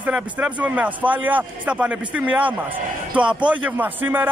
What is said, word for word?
ώστε να επιστρέψουμε με ασφάλεια στα πανεπιστήμια μας. Το απόγευμα σήμερα